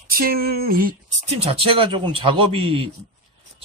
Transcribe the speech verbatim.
팀, 이, 팀 자체가 조금 작업이